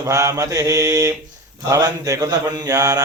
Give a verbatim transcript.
भामतिः भवन्ति कृतपुण्यानाम्